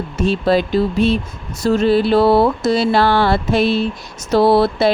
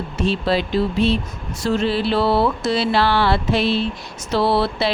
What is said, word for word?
बुद्धिपटु भी सुरलोकनाथै स्तोत्र